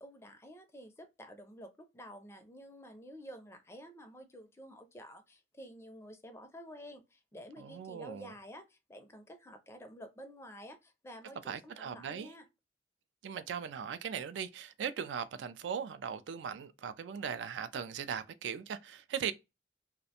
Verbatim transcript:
ưu đãi á, thì giúp tạo động lực lúc đầu nè, nhưng mà nếu dừng lại á, mà môi trường chưa hỗ trợ thì nhiều người sẽ bỏ thói quen. Để mà duy trì lâu Ồ, dài á, bạn cần kết hợp cả động lực bên ngoài á và chắc môi là trường phải sống kết thuận hợp lợi đấy. nha. Nhưng mà cho mình hỏi cái này nữa đi, nếu trường hợp mà thành phố họ đầu tư mạnh vào cái vấn đề là hạ tầng xe đạp cái kiểu chứ, thế thì